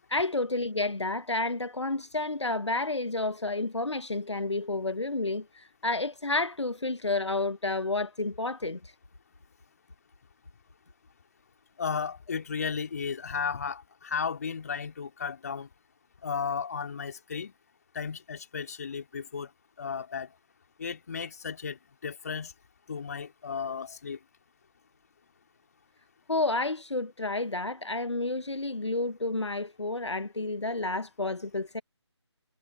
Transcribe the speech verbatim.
I totally get that, and the constant uh, barrage of uh, information can be overwhelming. Uh, it's hard to filter out uh, what's important. Uh, it really is. Have ha- have been trying to cut down uh, on my screen times, especially before uh, bed. It makes such a difference to my uh, sleep. Oh, I should try that. I am usually glued to my phone until the last possible second.